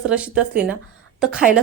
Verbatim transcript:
रशीत असली ना तर खायला